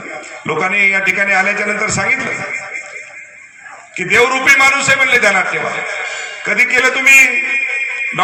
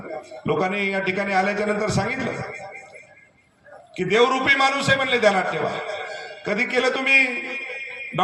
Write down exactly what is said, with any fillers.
लोकांनी या ठिकाणी आल्याच्या नंतर सांगितलं की देवरूपी माणूस आहे म्हणले ध्यानात ठेवा. कधी केलं तुम्ही